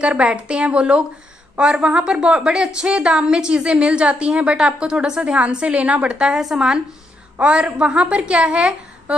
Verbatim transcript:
कर बैठते हैं वो लोग, और वहां पर बड़े अच्छे दाम में चीजें मिल जाती हैं, बट आपको थोड़ा सा ध्यान से लेना पड़ता है सामान। और वहां पर क्या है,